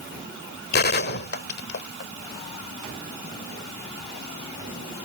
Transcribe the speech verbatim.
(no speech)